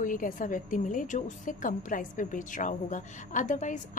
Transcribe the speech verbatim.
कोई एक ऐसा व्यक्ति मिले जो उससे कम प्राइस पे बेच रहा होगा। अदरवाइज